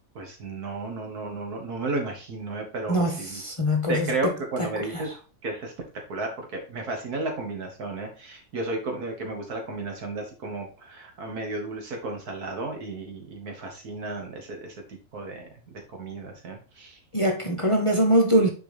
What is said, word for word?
Pues no, no, no, no, no, no me lo imagino, ¿eh? No, Pero sí, es una cosa te creo que cuando me espectacular. dices que es espectacular, porque me fascina la combinación, ¿eh? Yo soy co de que me gusta la combinación de así como, ah, medio dulce con salado y y me fascinan ese ese tipo de de comidas, ¿eh? Y acá en Colombia somos dulces